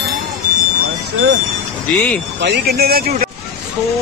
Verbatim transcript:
जी भाजी किन्ने दा झूठ